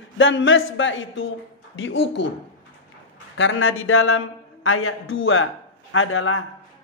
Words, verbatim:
Dan mezbah itu diukur. Karena di dalam ayat dua adalah